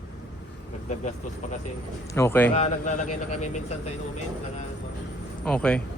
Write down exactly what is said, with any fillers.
Nagdagastos pa kasi. Okay. Saka naglalagay na kami minsan sa inumin. Saka, okay.